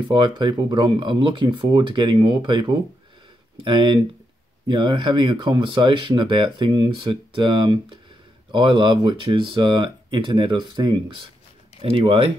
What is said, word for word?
five people, but I'm, I'm looking forward to getting more people and, you know, having a conversation about things that um, I love, which is uh, Internet of Things. Anyway,